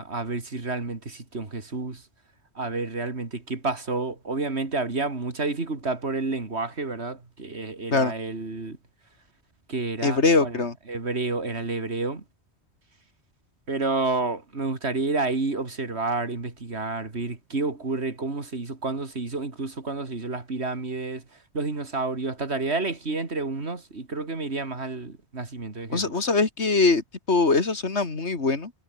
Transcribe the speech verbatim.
a ver si realmente existió un Jesús, a ver realmente qué pasó. Obviamente habría mucha dificultad por el lenguaje, ¿verdad? Que era Claro, el... que era... hebreo ¿cuál era? creo. Hebreo, era el hebreo. Pero me gustaría ir ahí, observar, investigar, ver qué ocurre, cómo se hizo, cuándo se hizo, incluso cuando se hizo las pirámides, los dinosaurios. Trataría de elegir entre unos y creo que me iría más al nacimiento de Vos, Jesús. vos sabés que, tipo, eso suena muy bueno.